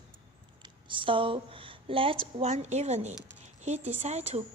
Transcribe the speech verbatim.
So, late one evening, he decided to